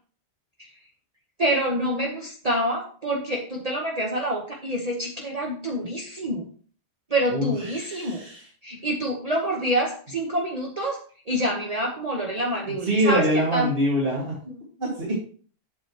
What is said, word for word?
pero no me gustaba porque tú te lo metías a la boca y ese chicle era durísimo, pero durísimo. Uf. Y tú lo mordías cinco minutos y ya a mí me daba como olor en la mandíbula. Sí, ¿Sabes daría qué la tan mandíbula. Sí.